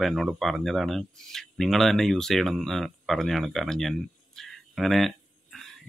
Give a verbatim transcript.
അപ്പോൾ എന്നോട് പറഞ്ഞതാണ് നിങ്ങൾ തന്നെ യൂസ് ചെയ്യണം എന്ന് പറഞ്ഞാണ്. കാരണം ഞാൻ അങ്ങനെ